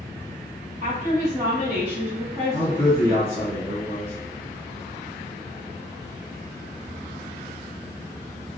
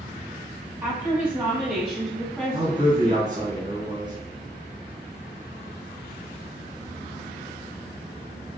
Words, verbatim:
After his nomination to the presidency... How good the outside air was.